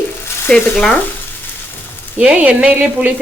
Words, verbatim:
சேர்த்துக்கலாம். ஏன் எண்ணெயிலே புளி